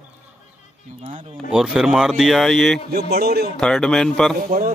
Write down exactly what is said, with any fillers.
और फिर मार दिया ये थर्ड मैन पर।